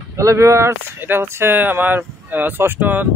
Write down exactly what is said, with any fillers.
hello viewers, এটা হচ্ছে আমার ষষ্ঠ